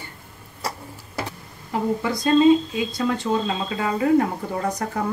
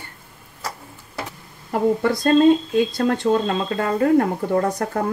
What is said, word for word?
अब ऊपर से मैं एक चम्मच और नमक डाल रही हूँ। नमक थोड़ा सा कम